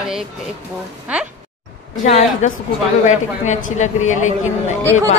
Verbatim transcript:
एक एक वो है जहाँ दस स्कूटर पे बैठे कितनी अच्छी लग रही है, लेकिन ये